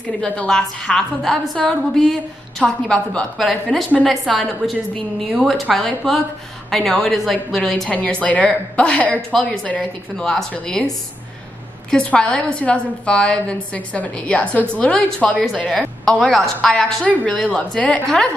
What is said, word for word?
It's gonna be like the last half of the episode will be talking about the book. But I finished Midnight Sun, which is the new Twilight book. I know it is like literally ten years later, but or twelve years later, I think, from the last release. Because Twilight was two thousand five, then six, seven, eight. Yeah, so it's literally twelve years later. Oh my gosh, I actually really loved it. I kind of